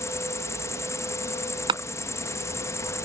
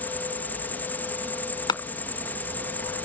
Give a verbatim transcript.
(no speech)